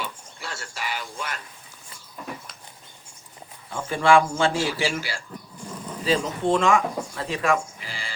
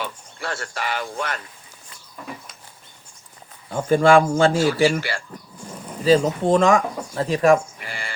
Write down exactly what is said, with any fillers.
ราชตาหมู่บ้านเอาเป็นว่าวันนี้เป็นเรื่องหลวงปู่เนาะอาทิตย์ครับ